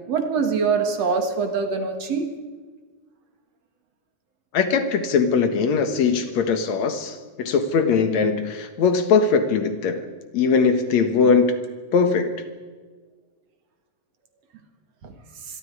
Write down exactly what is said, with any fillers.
What was your sauce for the gnocchi? I kept it simple again, a sage butter sauce. It's so fragrant and works perfectly with them, even if they weren't perfect.